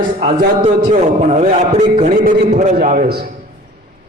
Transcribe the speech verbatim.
આઝાદ તો થયો, પણ હવે આપણી ઘણી બધી ફરજ આવે છે.